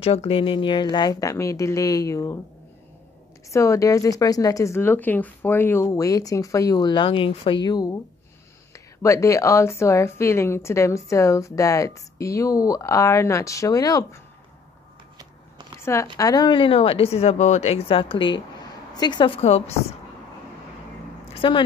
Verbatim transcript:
juggling in your life that may delay you. So there's this person that is looking for you, waiting for you, longing for you. But they also are feeling to themselves that you are not showing up. So I don't really know what this is about exactly. Six of Cups. Someone